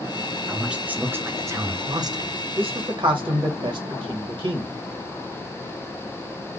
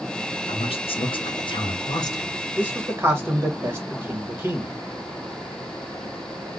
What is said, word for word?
How much this looks like the town of Boston. This was the costume that best became the king.